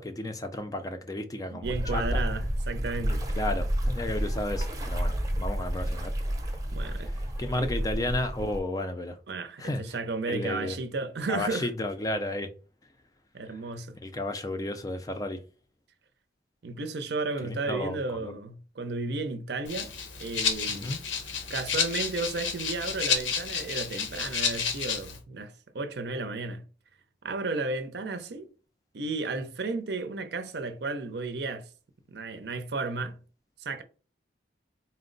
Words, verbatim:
que tiene esa trompa característica como bien cuadrada, exactamente. Claro, tenía que haber usado eso. Pero bueno, vamos con la próxima. Bueno, ¿qué marca italiana? Oh, bueno, pero. Bueno, este ya con B de caballito. Caballito, claro, ahí. Hermoso. El caballo brioso de Ferrari. Incluso yo ahora cuando estaba viviendo, cuando vivía en Italia, eh, uh-huh. casualmente vos sabés que un día abro la ventana, era temprano, era sido las ocho o nueve de la mañana. Abro la ventana así, y al frente una casa a la cual vos dirías, no hay, no hay forma, saca.